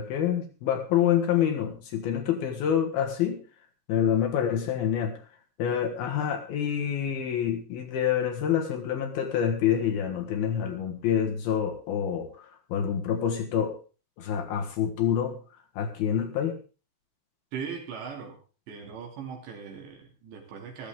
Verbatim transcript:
Que vas por buen camino. Si tienes tu pienso así, de verdad me parece genial. Eh, ajá, y, y de Venezuela simplemente te despides y ya no tienes algún pienso o, o algún propósito, o sea, a futuro aquí en el país. Sí, claro. Quiero como que después de que